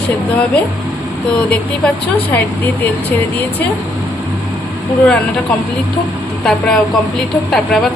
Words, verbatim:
সেদ্ধ হবে। তো দেখতেই পাচ্ছ সাইড দিয়ে তেল ছেড়ে দিয়েছে। পুরো রান্নাটা কমপ্লিট হোক, তারপর কমপ্লিট হোক তারপর আবার